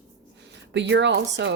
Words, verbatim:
But you're also